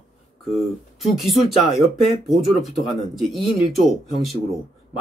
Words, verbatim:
그 주 기술자 옆에 보조를 붙어가는 이제 이 인 일 조 형식으로